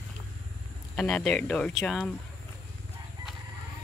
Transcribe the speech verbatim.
Another door jump.